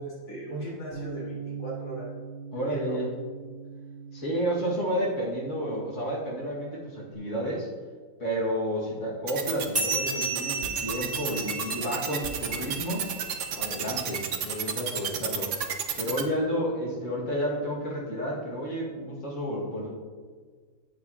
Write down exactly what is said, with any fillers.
este, un gimnasio de veinticuatro horas, Órale. entiendo. Sí, o sea, eso va dependiendo, o sea, va a depender obviamente de tus actividades, pero si te acoplas y todo eso y tienes el tiempo y, y va con tu ritmo, adelante, debes de aprovecharlo. Pero oye, Aldo, este, ahorita ya me tengo que retirar, pero oye, un gustazo, bueno,